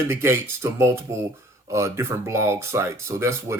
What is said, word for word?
indicates to multiple uh, different blog sites. So that's what